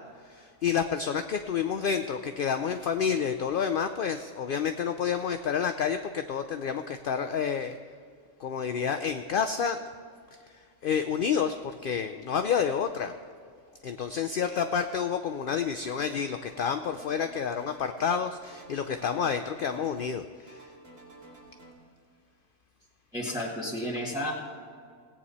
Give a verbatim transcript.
Y las personas que estuvimos dentro, que quedamos en familia y todo lo demás, pues obviamente no podíamos estar en la calle porque todos tendríamos que estar, eh, como diría, en casa, eh, unidos, porque no había de otra. Entonces en cierta parte hubo como una división allí, los que estaban por fuera quedaron apartados y los que estamos adentro quedamos unidos. Exacto, sí, en esa,